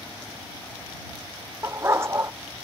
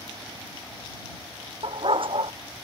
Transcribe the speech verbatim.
(no speech)